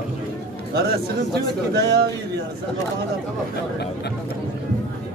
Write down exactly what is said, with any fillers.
Kara sıkıntı yok ki dayağı ver yani. Sen kafana da tamam.